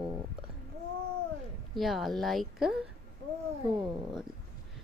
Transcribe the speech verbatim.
Yeah, like a ball.